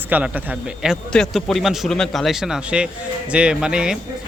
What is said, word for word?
কালারটা থাকবে। এত এত পরিমাণ শোরুমে কালেকশন আসে যে মানে